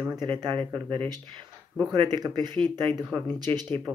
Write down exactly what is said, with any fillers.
Muntele tale călgărești. Bucură-te că pe fiii tăi duhovnicești ei